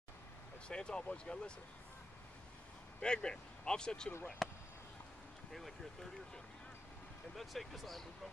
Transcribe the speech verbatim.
Stay tall, boys. You gotta listen. Bagman, offset to the right. Okay, like you're a thirty or fifty. And let's take this line.